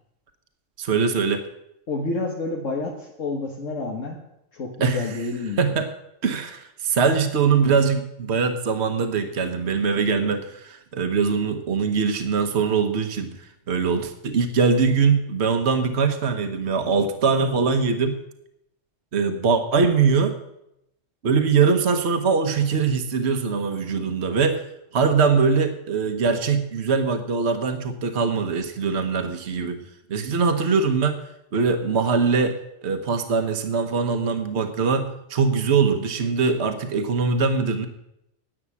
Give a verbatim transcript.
Söyle söyle. O biraz böyle bayat olmasına rağmen çok güzel değil miydi? Sen işte onun birazcık bayat zamanında denk geldin. Benim eve gelmen e, biraz onun, onun gelişinden sonra olduğu için öyle oldu. İlk geldiği gün ben ondan birkaç tane yedim ya. Altı tane falan yedim. E, baymıyor. Böyle bir yarım saat sonra falan o şekeri hissediyorsun ama vücudunda ve harbiden böyle e, gerçek güzel baklavalardan çok da kalmadı eski dönemlerdeki gibi. Eskiden hatırlıyorum ben böyle mahalle e, pastanesinden falan alınan bir baklava çok güzel olurdu. Şimdi artık ekonomiden midir